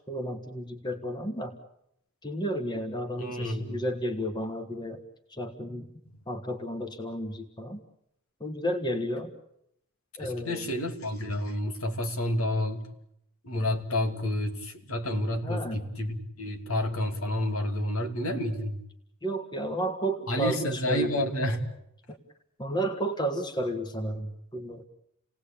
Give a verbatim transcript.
Pırlanta müzikler falan da dinliyorum yani. Adamın sesi Hımm. güzel geliyor bana. Bir de şarkının arka planda çalan müzik falan. O güzel geliyor. Eee Eskiden şeyler vardı ya, Mustafa Sandal, Murat Dalkılıç, zaten Murat Boz Ha. gitti bitti, Tarkan falan vardı. Onları dinler miydin? Yok ya, onlar pop Halil tarzı Sezai çıkarıyordu. vardı. Onlar pop tarzı çıkarıyordu sanırım. Bilmiyorum.